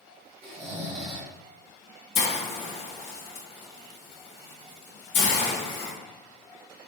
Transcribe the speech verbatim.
(no speech)